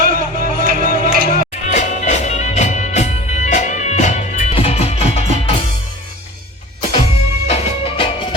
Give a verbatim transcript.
(no speech)